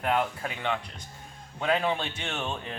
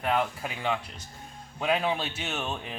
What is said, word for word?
without cutting notches. What I normally do